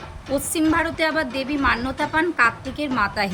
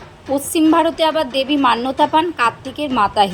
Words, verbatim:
পশ্চিম ভারতে আবার দেবী মান্যতা পান কার্তিকের মাতা